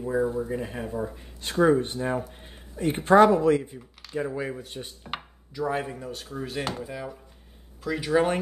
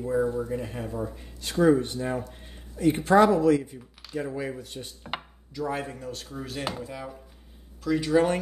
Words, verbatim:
where we're going to have our screws. Now, you could probably, if you get away with just driving those screws in without pre-drilling,